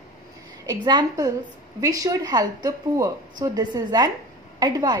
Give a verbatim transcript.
Examples: we should help the poor. So this is an advice.